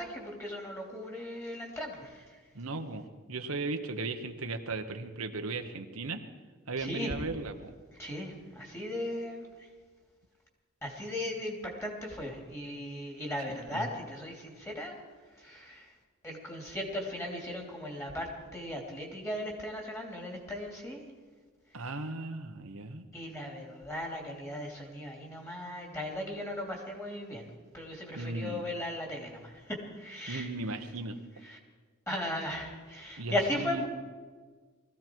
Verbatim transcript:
Porque eso no lo cubre la entrada, po. No, po. Yo eso había visto que había gente que hasta de, por ejemplo, de Perú y Argentina habían venido a Sí, verla, po. sí, así de, así de, de impactante fue. Y, y la Sí, verdad, si te soy sincera, el concierto al final lo hicieron como en la parte atlética del Estadio Nacional, no en el estadio en sí. ah, ya. Y la verdad, la calidad de sonido ahí nomás, la verdad que yo no lo pasé muy bien, pero que se prefirió Mm, verla en la tele nomás. me imagino. Ah, Y y así fue, así,